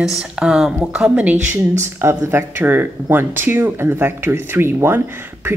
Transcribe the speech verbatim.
Um, what combinations of the vector one, two and the vector three, one